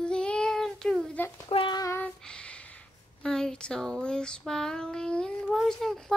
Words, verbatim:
There through the ground, nights always smiling and wasn't